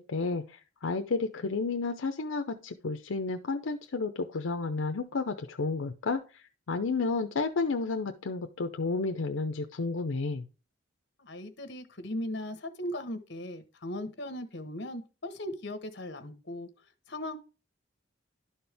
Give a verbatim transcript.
때 아이들이 그림이나 사진과 같이 볼 수 있는 컨텐츠로도 구성하면 효과가 더 좋은 걸까? 아니면 짧은 영상 같은 것도 도움이 되는지 궁금해. 아이들이 그림이나 사진과 함께 방언 표현을 배우면 훨씬 기억에 잘 남고 상황